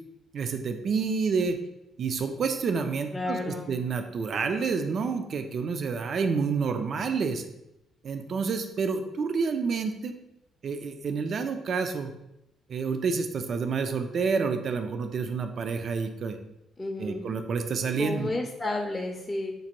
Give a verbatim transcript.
que se te pide, y son cuestionamientos, Claro. este, naturales, ¿no?, que que uno se da y muy normales. Entonces, pero tú realmente, eh eh, en el dado caso, eh, ahorita dices, tú estás de madre soltera, ahorita a lo mejor no tienes una pareja ahí que, eh, con Ujú. la cual estás Como saliendo. muy estable, sí.